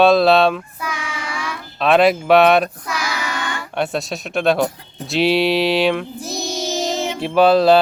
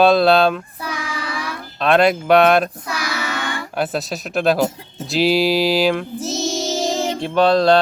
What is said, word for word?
বললাম আরেকবার আচ্ছা শেষটা দেখো জিম কি বললাম